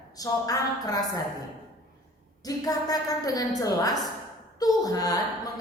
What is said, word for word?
soal keras hati. Dikatakan dengan jelas Tuhan